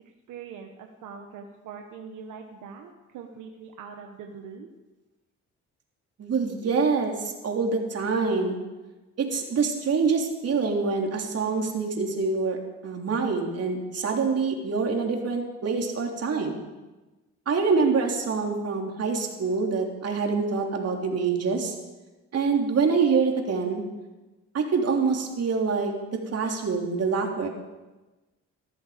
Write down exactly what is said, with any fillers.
experience a song transporting you like that, completely out of the blue? Well, yes, all the time. It's the strangest feeling when a song sneaks into your uh, mind and suddenly you're in a different place or time. I remember a song from high school that I hadn't thought about in ages, and when I hear it again, I could almost feel like the classroom, the locker.